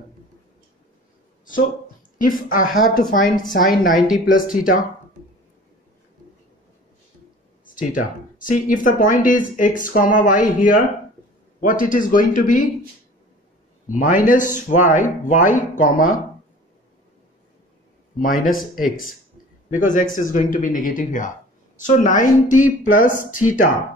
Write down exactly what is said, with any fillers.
So if I have to find sine ninety plus theta, theta. See, if the point is x comma y here, what it is going to be? Minus y, y comma minus x, because x is going to be negative here. So ninety plus theta,